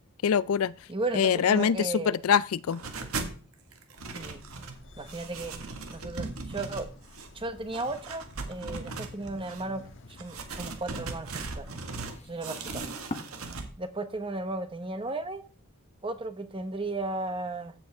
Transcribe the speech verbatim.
Qué locura. Y bueno, Eh, entonces como realmente súper que, trágico. sí, imagínate que nosotros, yo, yo tenía ocho, eh, después tenía un hermano, som- somos cuatro hermanos chiquitos, yo soy la más chica. Después tengo un hermano que tenía nueve, otro que tendría